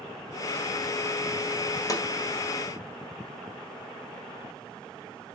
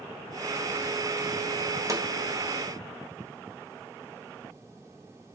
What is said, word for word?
(no speech)